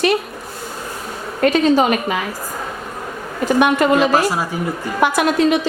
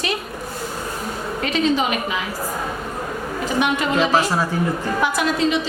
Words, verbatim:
এটা কিন্তু অনেক নাইস। এটার দামটা বলে দেই, পাঁচ আনা তিন রুটি। পাঁচ আনা তিন রুটি